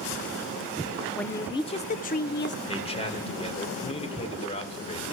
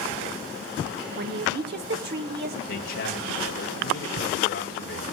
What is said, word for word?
When he reaches the tree, he is... Hey, Chad and Shepherd, communicate your observations.